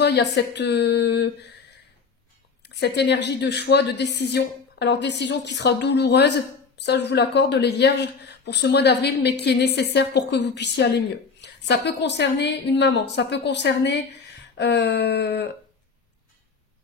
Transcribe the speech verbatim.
Il y a cette, euh, cette énergie de choix, de décision. Alors décision qui sera douloureuse, ça je vous l'accorde les vierges, pour ce mois d'avril, mais qui est nécessaire pour que vous puissiez aller mieux. Ça peut concerner une maman, ça peut concerner euh,